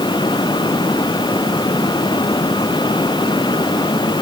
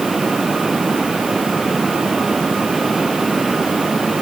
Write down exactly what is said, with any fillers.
(no speech)